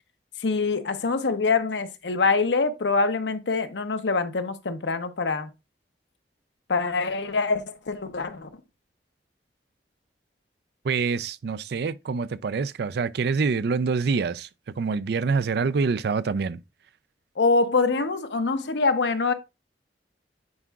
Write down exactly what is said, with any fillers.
Si hacemos el viernes el baile, probablemente no nos levantemos temprano para, para ir a este lugar, ¿no? Pues no sé cómo te parezca. O sea, ¿quieres dividirlo en dos días? Como el viernes hacer algo y el sábado también. O podríamos, o no sería bueno